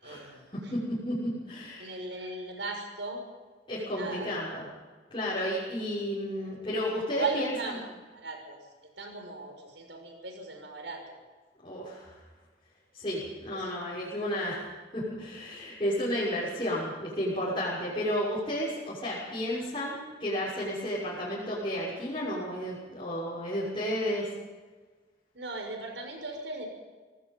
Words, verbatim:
En el, en el gasto, Es que nada, complicado. Claro, y, y, mm, pero ustedes igual no piensan, están baratos, están como ochocientos mil pesos el más barato. uf, sí, no, no, es una, es una inversión este, importante, pero ustedes, o sea, piensan quedarse en ese departamento que alquilan o es de, o es de ustedes. No, el departamento este es